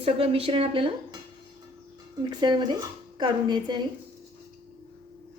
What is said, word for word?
सगळं मिश्रण आपल्याला मिक्सरमध्ये काढून घ्यायचं आहे.